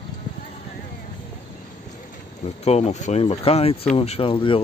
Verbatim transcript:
ופה מופיעים בקיץ למשל דירות.